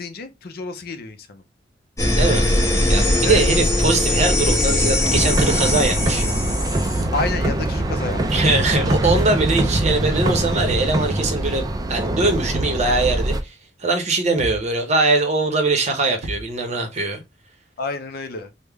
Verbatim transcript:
deyince tırcı olası geliyor insanın. Evet. Ya bir de herif pozitif her durumda. Geçen tırı kaza yapmış. Aynen, yanındaki şu kaza yapmış. Onda bile hiç, yani ben olsam var ya, elemanı kesin böyle yani dövmüştüm, iyi bir dayağı yerdi. Adam hiçbir şey demiyor, böyle gayet orada bile şaka yapıyor, bilmem ne yapıyor. Aynen öyle.